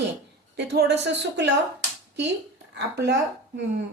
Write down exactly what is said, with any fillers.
ते थोडंसं सुकलं की आपलं